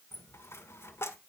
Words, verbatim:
(no speech)